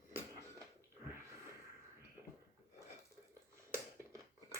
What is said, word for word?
(no speech)